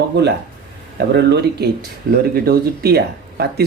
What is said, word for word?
ବଗୁଲା, ତାପରେ ଲୋରିକେଟ୍, ଲୋରିକେଟ୍ ହେଉଛି ଟିଆ, ପାତି